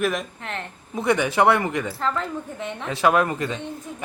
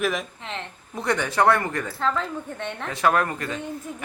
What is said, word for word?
মুখে দেয়, হ্যাঁ মুখে দেয়, সবাই মুখে দেয়, সবাই মুখে দেয় না, সবাই মুখে দেয়।